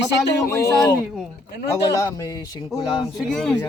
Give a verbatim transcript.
Matalo yung kay Sunny. Oh. Ah, wala, may singko lang. Sige.